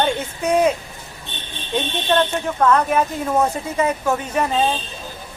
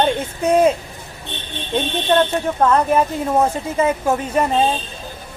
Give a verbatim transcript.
और इस पे इनकी तरफ से जो कहा गया कि यूनिवर्सिटी का एक प्रोविज़न है